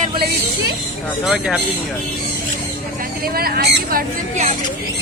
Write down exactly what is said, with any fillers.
বলে দিচ্ছি সবাইকে হ্যাপি নিউ ইয়ার। এবার আজকে পার্সেন্ট কি